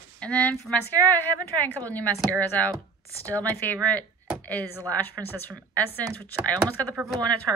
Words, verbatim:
And then for mascara, I have been trying a couple new mascaras out. Still my favorite is Lash Princess from Essence, which I almost got the purple one at Target.